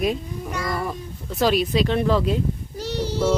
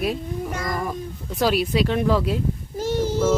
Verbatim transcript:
Sorry second blog आहे.